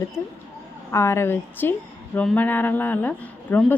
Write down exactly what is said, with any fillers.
எடுத்து ஆற வச்சு ரொம்ப நேரம்லாம் இல்லை, ரொம்ப